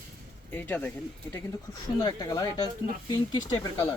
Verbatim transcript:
এইটা দেখেন, এটা কিন্তু খুব সুন্দর একটা কালার, এটা কিন্তু পিঙ্কিশ টাইপের কালার।